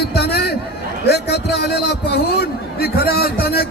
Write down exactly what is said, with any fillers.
एकत्र आलेला पाहून मी खऱ्या अर्थाने